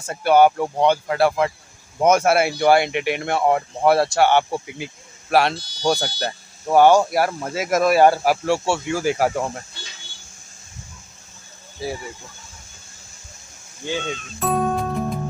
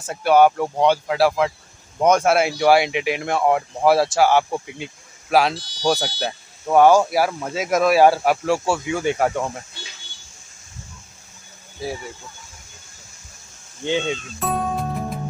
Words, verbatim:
सकते हो आप लोग बहुत फटाफट, बहुत सारा एंजॉय एंटरटेनमेंट और बहुत अच्छा आपको पिकनिक प्लान हो सकता है। तो आओ यार मज़े करो यार। आप लोग को व्यू दिखाता हूँ मैं, ये देखो ये है व्यू।